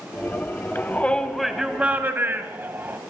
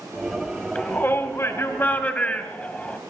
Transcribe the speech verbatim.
of the humanities.